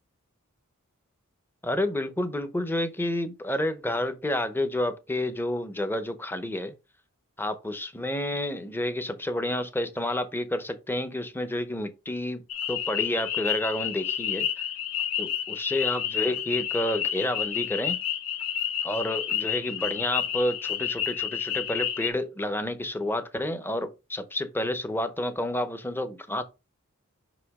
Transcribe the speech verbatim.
अरे बिल्कुल बिल्कुल, जो है कि अरे घर के आगे जो आपके जो जगह जो खाली है, आप उसमें जो है कि सबसे बढ़िया उसका इस्तेमाल आप ये कर सकते हैं कि उसमें जो है कि मिट्टी तो पड़ी है आपके घर का आंगन देखी है, तो उससे आप जो है कि एक घेराबंदी करें। और जो है कि बढ़िया आप छोटे छोटे छोटे छोटे पहले पेड़ लगाने की शुरुआत करें। और सबसे पहले शुरुआत तो मैं कहूँगा आप उसमें तो घास